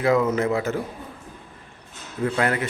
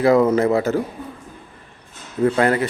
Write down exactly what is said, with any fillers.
గా ఉన్నాయి వాటరు. ఇవి పైనకి